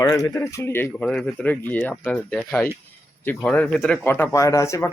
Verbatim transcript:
ঘরের ভেতরে চলি, এই ঘরের ভেতরে গিয়ে আপনাদের দেখাই যে ঘরের ভেতরে কটা পায়রা আছে বা